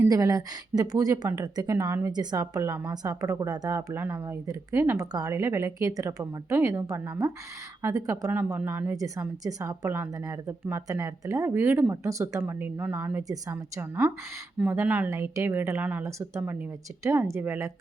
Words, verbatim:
இந்த வேலை இந்த பூஜை பண்ணுறதுக்கு நான்வெஜ்ஜு சாப்பிட்லாமா சாப்பிடக்கூடாதா அப்படிலாம் நம்ம இது இருக்குது. நம்ம காலையில் விளக்கேற்றுறப்ப மட்டும் எதுவும் பண்ணாமல் அதுக்கப்புறம் நம்ம நான்வெஜ்ஜு சமைச்சு சாப்பிட்லாம். அந்த நேரத்து மற்ற நேரத்தில் வீடு மட்டும் சுத்தம் பண்ணிடணும். நான்வெஜ்ஜு சமைச்சோன்னா முதல் நாள் நைட்டே வீடெல்லாம் நல்லா சுத்தம் பண்ணி வச்சுட்டு அஞ்சு விளக்கு